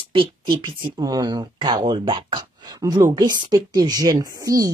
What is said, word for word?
respecter petit moun Carole Bac. M'vle respecter jeune fille